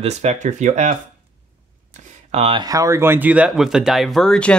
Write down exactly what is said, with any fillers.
this vector phi of f. Uh, how are we going to do that with the divergence?